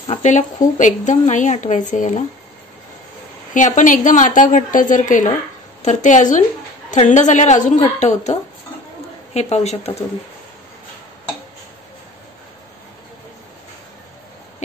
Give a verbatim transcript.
आपल्याला खूप एकदम नाही आटवायचं याला. हे आपण एकदम आता घट्ट जर केलं तर ते अजून थंड झाल्यावर अजून घट्ट होतं. हे पाहू शकता तुम्ही.